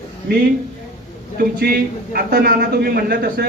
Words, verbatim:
मी तुमची आता नाना तुम्ही म्हणलं तसं